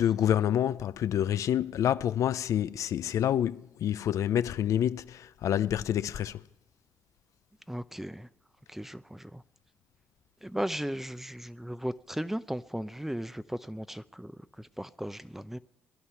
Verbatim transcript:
de gouvernement, on ne parle plus de régime. Là, pour moi, c'est c'est là où il faudrait mettre une limite à la liberté d'expression. Ok, ok, je vois, je vois. Eh ben, j'ai, je, je- je vois très bien ton point de vue et je vais pas te mentir que, que je partage la même